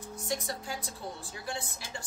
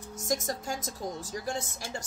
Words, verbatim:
Six of Pentacles. You're going to end up